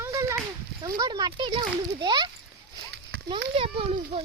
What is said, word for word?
நொங்கோட மட்டையில உழுகுது. நொங்கு எப்போ உழுகும்?